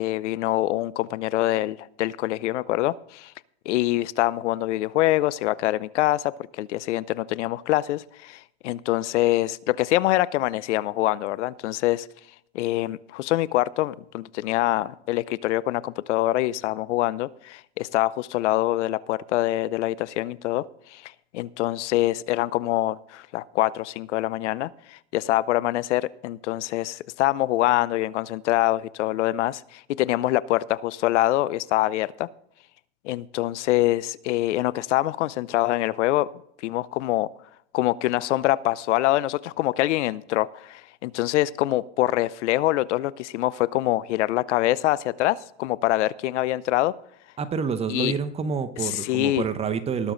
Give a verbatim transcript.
eh, vino un compañero del, del colegio, me acuerdo, y estábamos jugando videojuegos, se iba a quedar en mi casa porque el día siguiente no teníamos clases. Entonces, lo que hacíamos era que amanecíamos jugando, ¿verdad? Entonces, eh, justo en mi cuarto, donde tenía el escritorio con la computadora y estábamos jugando, estaba justo al lado de la puerta de, de la habitación y todo. Entonces, eran como las cuatro o cinco de la mañana, ya estaba por amanecer, entonces estábamos jugando bien concentrados y todo lo demás, y teníamos la puerta justo al lado, estaba abierta. Entonces, eh, en lo que estábamos concentrados en el juego, vimos como, como que una sombra pasó al lado de nosotros, como que alguien entró. Entonces, como por reflejo, los dos lo que hicimos fue como girar la cabeza hacia atrás, como para ver quién había entrado. Ah, pero los dos lo vieron Y como por, como por el sí, rabito del ojo.